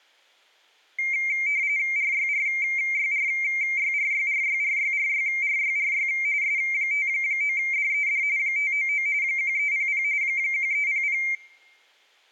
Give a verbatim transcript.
(no speech)